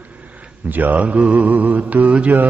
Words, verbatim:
জাগো তো